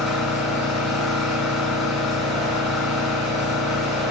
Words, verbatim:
(no speech)